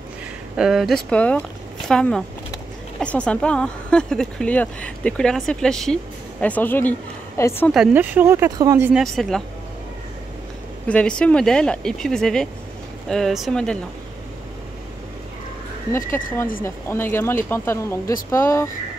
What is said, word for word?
euh, de sport, femmes. Elles sont sympas, hein. des, couleurs, des couleurs assez flashy. Elles sont jolies. Elles sont à neuf euros quatre-vingt-dix-neuf celles-là. Vous avez ce modèle et puis vous avez euh, ce modèle-là. neuf euros quatre-vingt-dix-neuf. On a également les pantalons donc, de sport.